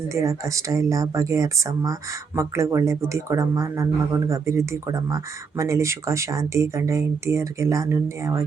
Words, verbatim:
ಇಲ್ದಿರೋ ಕಷ್ಟ ಇಲ್ಲ, ಬಗೆಹರಿಸಮ್ಮ, ಮಕ್ಳಿಗೆ ಒಳ್ಳೆ ಬುದ್ಧಿ ಕೊಡಮ್ಮ, ನನ್ನ ಮಗನಿಗೆ ಅಭಿವೃದ್ಧಿ ಕೊಡಮ್ಮ, ಮನೇಲಿ ಸುಖ ಶಾಂತಿ, ಗಂಡ ಹೆಂಡ್ತಿಯರಿಗೆಲ್ಲ ಅನ್ಯೋನ್ಯವಾಗಿ